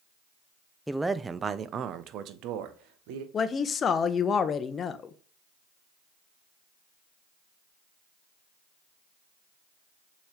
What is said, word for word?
He led him by the arm towards a door leading... What he saw you already know.